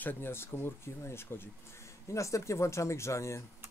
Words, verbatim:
przednia z komórki, no nie szkodzi. I następnie włączamy grzanie.